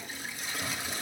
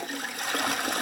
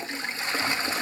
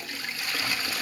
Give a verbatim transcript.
(no speech)